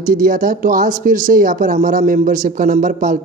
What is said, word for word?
दिया था। तो आज फिर से यहाँ पर हमारा मेंबरशिप का नंबर पाल